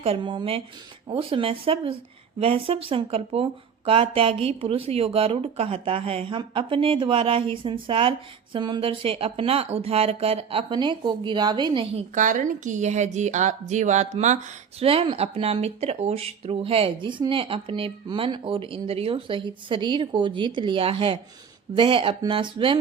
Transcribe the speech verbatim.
कर्मों में, उसमें सब वह सब संकल्पों का त्यागी पुरुष योगारूढ़ कहता है। हम अपने द्वारा ही संसार समुद्र से अपना उद्धार कर अपने को गिरावे नहीं, कारण कि यह जीवात्मा स्वयं अपना मित्र और शत्रु है। जिसने अपने मन और इंद्रियों सहित शरीर को जीत लिया है वह अपना स्वयं